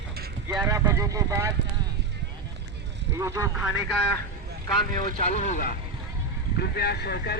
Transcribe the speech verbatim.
ग्यारह बजे के बाद ये जो खाने का काम है वो चालू होगा। कृपया सहकारी